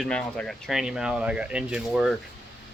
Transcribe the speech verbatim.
mounts, I got training mount, I got engine work,